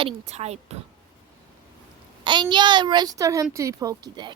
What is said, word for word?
Fighting type. And yeah, I registered him to the Pokédex.